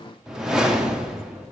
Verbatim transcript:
(no speech)